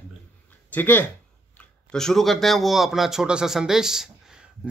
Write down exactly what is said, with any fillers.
ठीक है, तो शुरू करते हैं वो अपना छोटा सा संदेश।